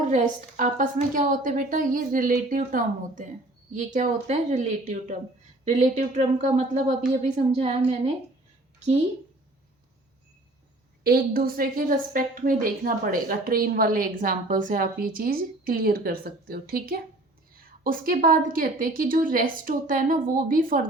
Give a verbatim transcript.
Rest आपस में क्या होते हैं बेटा, ये रिलेटिव टर्म होते हैं। ये क्या होते हैं, रिलेटिव टर्म। रिलेटिव टर्म का मतलब अभी अभी समझाया मैंने कि एक दूसरे के रेस्पेक्ट में देखना पड़ेगा। ट्रेन वाले एग्जाम्पल से आप ये चीज़ क्लियर कर सकते हो, ठीक है। उसके बाद कहते हैं कि जो रेस्ट होता है ना, वो भी फर्दर